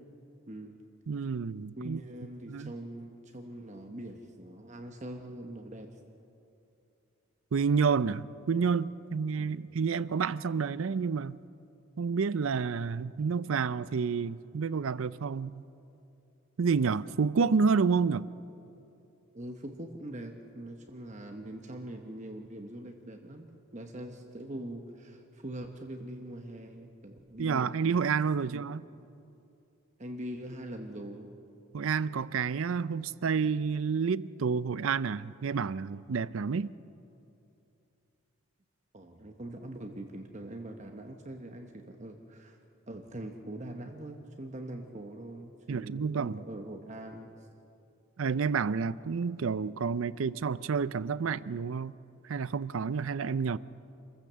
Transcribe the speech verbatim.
Ừ. Ừm. Quy Nhơn thì trông trông nó biển nó hoang sơ nó đẹp. Quy Nhơn à? Quy Nhơn em nghe hình như em có bạn trong đấy đấy, nhưng mà không biết là lúc vào thì không biết có gặp được không. Cái gì nhở, Phú Quốc nữa đúng không nhở? Ừ, Phú Quốc cũng đẹp, nói chung là miền trong này nhiều điểm du lịch đẹp lắm, đã sẽ sẽ phù phù hợp cho việc đi mùa hè, kiểu Bây giờ đi. anh đi Hội An bao giờ chưa? Anh đi hai lần rồi. Hội An có cái uh, homestay Little Hội An à, nghe bảo là đẹp lắm ấy. Ồ, anh không rõ bởi vì bình thường anh vào Đà Nẵng chơi thì anh chỉ có ở ở thành phố Đà Nẵng thôi, trung tâm thành phố thôi, Thì ở chứ trong không có tuần ở Hội An. à, nghe bảo là cũng kiểu có mấy cái trò chơi cảm giác mạnh đúng không, hay là không có nhỉ, hay là em nhầm?